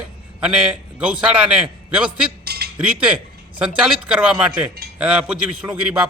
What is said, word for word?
અને ગૌશાળાને વ્યવસ્થિત રીતે સંચાલિત કરવા માટે પૂજ્ય વિષ્ણુગીરી બાપુ